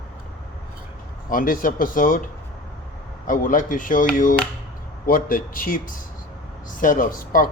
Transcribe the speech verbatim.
On this episode, I would like to show you what the cheap set of spark